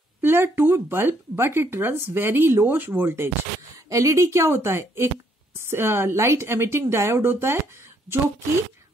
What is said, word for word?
To bulb but it runs very low voltage. LED क्या होता है? एक लाइट एमिटिंग डायोड होता है जो कि